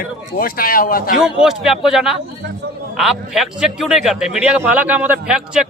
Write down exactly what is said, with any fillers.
Post आया हुआ था। क्यों पोस्ट पे आपको जाना? आप फैक्ट चेक क्यों नहीं करते? मीडिया का पहला काम होता है फैक्ट चेक